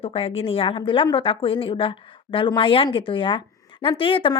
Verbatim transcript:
tuh kayak gini ya. Alhamdulillah menurut aku ini udah udah lumayan gitu ya. Nanti teman